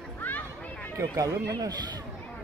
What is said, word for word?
Que é o calor, menos